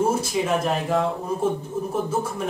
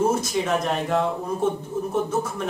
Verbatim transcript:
दूर छेड़ा जाएगा, उनको उनको दुख में